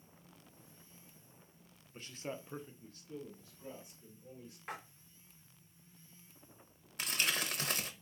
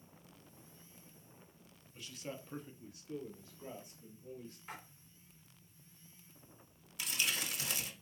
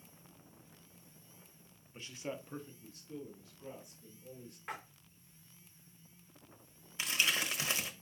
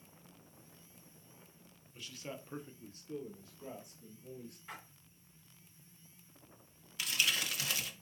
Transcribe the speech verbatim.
But she sat perfectly still in his grasp and only